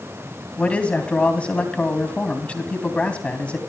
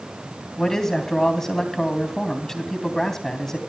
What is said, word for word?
What is, after all, this electoral reform, which the people grasp at? Is it